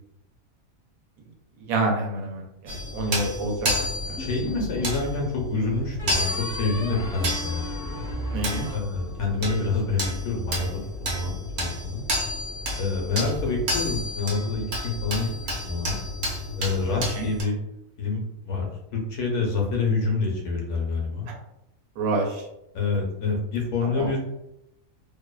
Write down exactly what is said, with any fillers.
Yani, hemen hemen, yani, on yıl olacak Şeyi yaklaşık. mesela izlerken çok üzülmüştüm. Ben çok sevdiğim de bir karakter aslında. Neyi? Eee, kendime de biraz benzetiyorum hayata tutunan şeklinde. Eee, merakla bekliyorum. Sinemada da iki film falan gitmiştim ona. Eee, Rush diye bir film var. Türkçe'ye de Zafer'e Hücum diye çevirdiler galiba. Rush. Evet, eee, bir Formula Tamam. bir